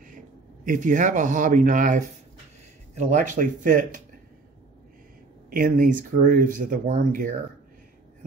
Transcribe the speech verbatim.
If you have a hobby knife, it'll actually fit in these grooves of the worm gear.